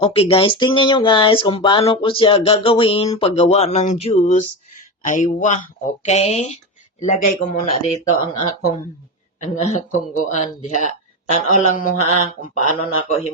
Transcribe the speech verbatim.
Okay guys, tingnan nyo guys kung paano ko siya gagawin paggawa ng juice. Ay wah, okay. Ilagay ko muna dito ang akong ang akong guan diha. Tanaw lang mo ha kung paano na ako